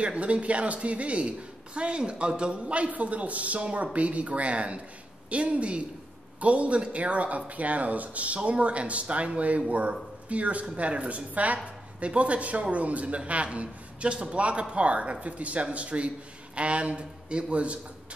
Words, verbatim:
Here at Living Pianos T V, playing a delightful little Sommer Baby Grand. In the golden era of pianos, Sommer and Steinway were fierce competitors. In fact, they both had showrooms in Manhattan, just a block apart on fifty-seventh street, and it was